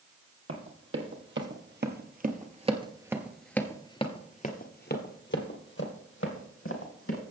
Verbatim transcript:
(no speech)